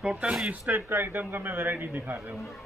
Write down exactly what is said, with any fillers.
Total इस type का item का मैं वैरायटी दिखा रहा हूँ।